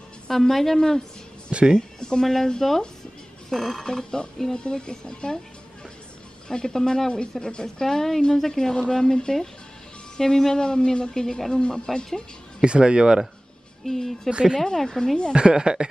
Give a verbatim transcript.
Amaya más. ¿Sí? Como a las dos se despertó y la tuve que sacar a que tomara agua y se refrescara y no se quería volver a meter. Y a mí me daba miedo que llegara un mapache y se la llevara y se peleara con ella.